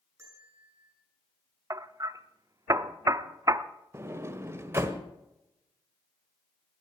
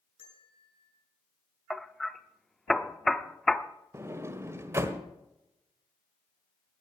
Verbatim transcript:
(no speech)